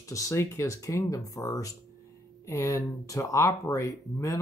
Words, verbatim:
to seek his kingdom first and to operate minimally